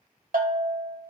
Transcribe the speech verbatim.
(no speech)